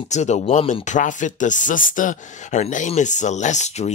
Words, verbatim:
to the woman prophet, the sister. Her name is Celestria.